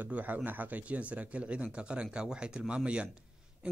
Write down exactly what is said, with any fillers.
dhuuxa una xaqiijiyeen saraakiil ciidanka qaranka waxay tilmaamayaan